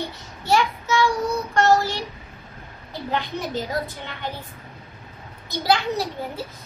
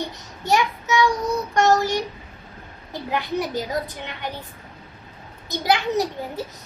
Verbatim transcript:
يفقهوا قولي. இப்ராஹிம் நபியோட ஒரு சின்ன ஹதீஸ். இப்ராஹிம் நபி வந்து